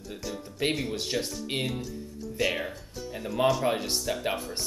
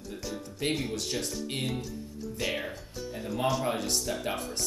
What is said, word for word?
The, the, the baby was just in there, and the mom probably just stepped out for a